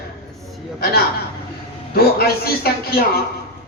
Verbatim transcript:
है ना। तो ऐसी संख्या